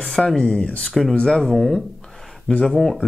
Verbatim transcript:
famille, ce que nous avons, nous avons